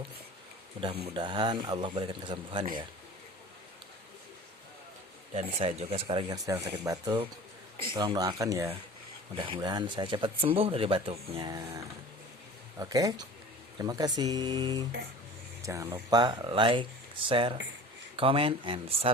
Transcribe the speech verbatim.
Mudah-mudahan Allah berikan kesembuhan ya. Dan saya juga sekarang yang sedang sakit batuk, tolong doakan ya, mudah-mudahan saya cepat sembuh dari batuknya. Oke, terima kasih. Jangan lupa like, share, comment, and subscribe.